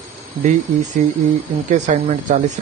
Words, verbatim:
D E सी ई इनके assignment चालीस